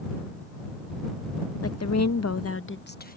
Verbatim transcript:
like the rainbow thou didst